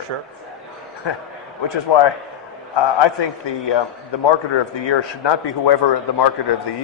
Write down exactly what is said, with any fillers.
Sure. Which is why uh, I think the uh, the marketer of the year should not be whoever the marketer of the year